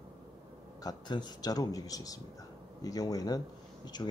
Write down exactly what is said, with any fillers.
같은 숫자로 움직일 수 있습니다. 이 경우에는 이쪽에